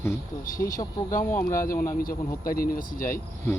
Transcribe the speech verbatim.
তো সেই সব প্রোগ্রামও আমরা, যেমন আমি যখন হোক্কাইডো ইউনিভার্সিটি যাই